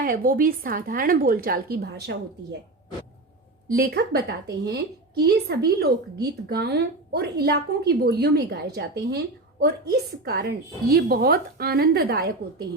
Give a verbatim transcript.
है वो भी साधारण बोलचाल की भाषा होती है। लेखक बताते हैं कि ये सभी लोकगीत गांवों और इलाकों की बोलियों में गाए जाते हैं और इस कारण ये बहुत आनंददायक होते हैं।